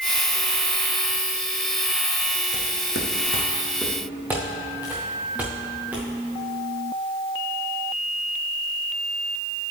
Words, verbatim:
(no speech)